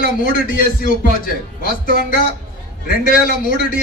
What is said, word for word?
మూడు డిఎస్సి ఉపాధ్యాయులు వాస్తవంగా రెండు వేల మూడు